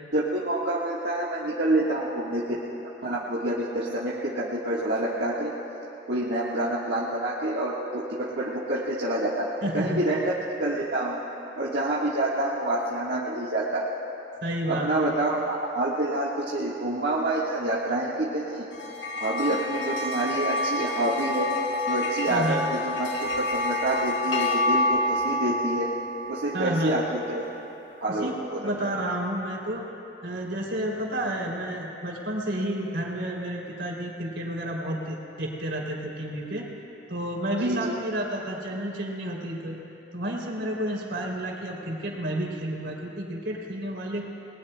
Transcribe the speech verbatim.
जब भी मौका मिलता है मैं निकल लेता हूँ घूमने के लिए। अपना बोरिया बिस्तर समेट के कंधे पर झोला लटका के कोई नया पुराना प्लान बना के और वो टिकट टिकट बुक करके चला जाता है। कहीं भी रैंडम निकल लेता हूँ और जहाँ भी जाता हूँ वासियाना मिल ही जाता है। सही बात। अपना बताओ हाल फिलहाल कुछ घूमा हुआ इधर यात्राएं की कहीं हॉबी अपनी जो तुम्हारी अच्छी हॉबी है जो अच्छी आदत है जो मन को प्रसन्नता देती है जो दिल को खुशी देती है उसे हाँ कैसे हाँ आगे उसी फॉलो बता रहा हूँ मैं तो अ, जैसे पता है मैं बचपन से ही घर में मेरे पिताजी क्रिकेट वगैरह बहुत दे- देखते रहते थे टीवी पे। तो मैं भी जी साथ जी में ही रहता था, चैनल चेंज नहीं होती तो तो वहीं से मेरे को इंस्पायर मिला कि अब क्रिकेट मैं भी खेलूंगा क्योंकि क्रिकेट खेलने वाले